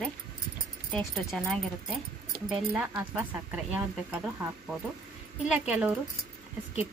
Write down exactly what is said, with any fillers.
Taste ಚೆನ್ನಾಗಿರುತ್ತೆ. ಬೆಲ್ಲ ಅಥವಾ ಸಕ್ಕರೆ ಯಾವ್ದು ಬೇಕಾದರೂ ಹಾಕ್ಬೋದು, ಇಲ್ಲ ಕೆಲವರು ಸ್ಕಿಪ್